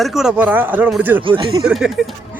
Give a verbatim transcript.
அறுக்க விட போறான், அதோட முடிச்சிட போகுது.